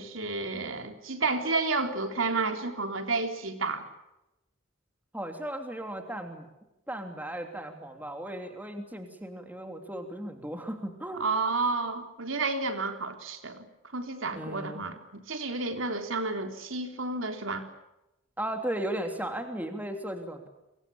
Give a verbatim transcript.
是鸡蛋，鸡蛋要隔开吗？还是混合在一起打？好像是用了蛋蛋白还是蛋黄吧，我也我已经记不清了，因为我做的不是很多。哦，我觉得它应该蛮好吃的，空气炸锅的话，嗯，其实有点那种像那种戚风的是吧？啊，对，有点像。哎，你会做这种的？